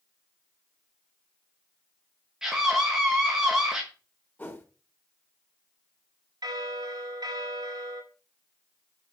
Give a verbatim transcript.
(no speech)